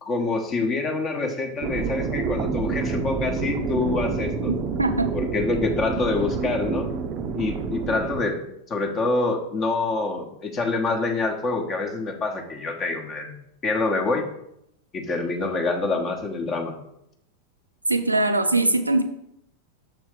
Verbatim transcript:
como si hubiera una receta de, ¿sabes qué? Cuando tu mujer se ponga así, tú haces esto, porque es lo que trato de buscar, ¿no? Y, y trato de, sobre todo, no echarle más leña al fuego, que a veces me pasa que yo te digo, me pierdo, me voy y termino regándola más en el drama. Sí, claro, sí, sí te entiendo.